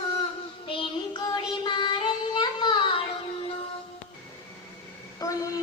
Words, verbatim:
പെൺകൊടിമാരെല്ലാം പാടുന്നു.